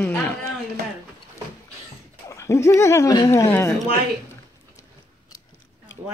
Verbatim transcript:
Mm. I, don't, I don't even matter. It's white.